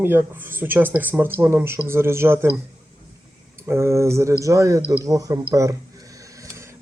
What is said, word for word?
Як в сучасних смартфонах, щоб заряджати, заряджає до двох ампер.